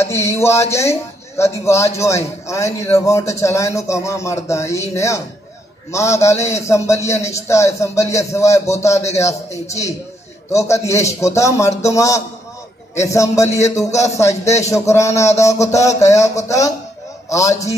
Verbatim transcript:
कदी आवाज है कदी आवाज आई आयनी रिमोट चलानो कमा मर्दा ई नया मां गाले संबलिया निष्ठा संबलिया सिवाय बोता दे गए ची तो कदी हेश कोता मर्दमा ए संबलिए तू का सजदे शुक्राना अदा कोता कया कोता आजी